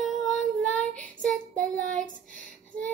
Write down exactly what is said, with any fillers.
online, set the lights.